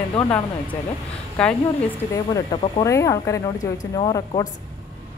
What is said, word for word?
എന്തുകൊണ്ടാണെന്ന് വെച്ചാൽ കഴിഞ്ഞ ഒരു ലിസ്റ്റ് ഇതേപോലെ ഇട്ടു. അപ്പോൾ കുറേ ആൾക്കാർ എന്നോട് ചോദിച്ചു നോ റെക്കോർഡ്സ്